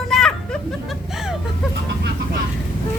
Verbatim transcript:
na.